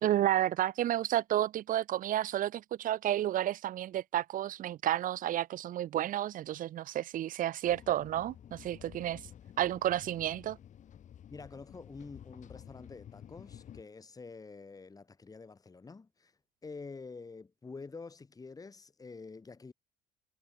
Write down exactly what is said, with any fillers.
La verdad que me gusta todo tipo de comida, solo que he escuchado que hay lugares también de tacos mexicanos allá que son muy buenos, entonces no sé si sea cierto o no. No sé si tú tienes algún conocimiento. Mira, conozco un, un restaurante de tacos que es eh, la Taquería de Barcelona. Eh, puedo, si quieres, eh, ya que